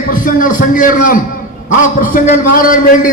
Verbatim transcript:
പ്രശ്നങ്ങൾ സങ്കീർണം. ആ പ്രശ്നങ്ങൾ മാറാൻ വേണ്ടി